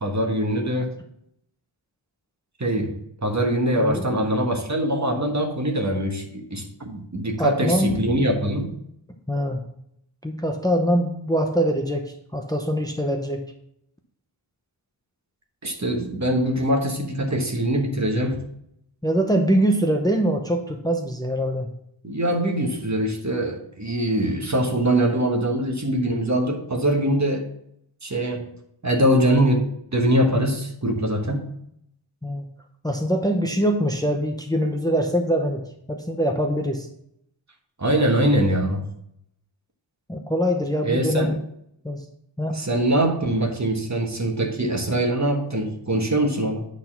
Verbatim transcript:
Pazar gününü de şey pazar günü de yavaştan Adnan'a başlayalım ama Adnan daha konuyu da vermemiş. İş- Dikkat Adnan, eksikliğini yapalım. ha, ilk hafta Adnan bu hafta verecek. Hafta sonu işte verecek. İşte ben bu cumartesi dikkat eksikliğini bitireceğim. Ya zaten bir gün sürer değil mi o? Çok tutmaz bizi herhalde. Ya bir gün sürer işte iyi, sağ soldan yardım alacağımız için bir günümüzü aldık. Pazar günü de şeye Eda Hoca'nın ödevini yaparız grupta zaten. Ha. Aslında pek bir şey yokmuş ya. Bir iki günümüzü versek zaten hepsini de yapabiliriz. Aynen aynen ya. Ya kolaydır ya bu E dönem. sen Ha. sen ne yaptın bakayım sen sınıftaki Esra ile ne yaptın? Konuşuyor musun onu?